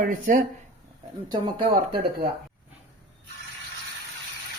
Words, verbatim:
ഒഴിച്ച് ചുമക്ക വറുത്തെടുക്കുക.